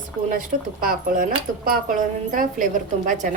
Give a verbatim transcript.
ಸ್ಪೂನಷ್ಟು ತುಪ್ಪ ಹಾಕೊಳ್ಳೋಣ. ತುಪ್ಪ ಹಾಕೊಳ್ಳೋದ್ರಿಂದ ಫ್ಲೇವರ್ ತುಂಬ ಚೆನ್ನಾಗಿ